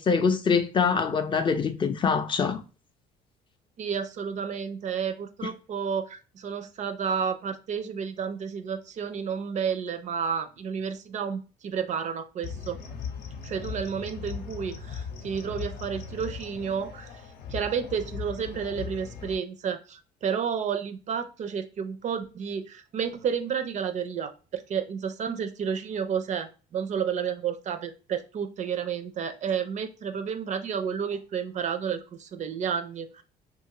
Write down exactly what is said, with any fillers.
sei costretta a guardarle dritte in faccia. Sì, assolutamente. Purtroppo sono stata partecipe di tante situazioni non belle, ma in università un- ti preparano a questo. Cioè tu nel momento in cui ti ritrovi a fare il tirocinio, chiaramente ci sono sempre delle prime esperienze, però l'impatto cerchi un po' di mettere in pratica la teoria, perché in sostanza il tirocinio cos'è? Non solo per la mia facoltà, per, per tutte chiaramente, è mettere proprio in pratica quello che tu hai imparato nel corso degli anni.